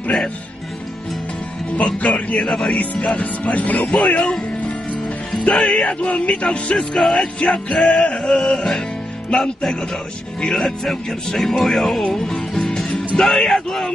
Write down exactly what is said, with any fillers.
Precz! Pokornie na walizkach spać próbują, to i jadło mi to wszystko jak krew. Mam tego dość i lecę, gdzie przejmują, to i jadło